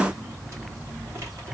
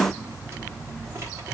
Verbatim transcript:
(no speech)